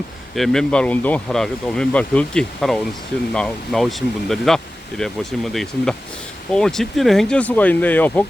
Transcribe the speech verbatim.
예, 맨발 운동하라, 또 맨발 걷기 하러 오신, 나오신 분들이다 이래 보시면 되겠습니다. 오늘 집 뛰는 행진수가 있네요. 복,